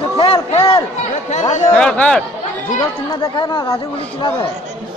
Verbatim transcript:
খেল খেল খেল খেল জিগর চিহ্ন দেখায় না, রাজু গুলি চিলাবে।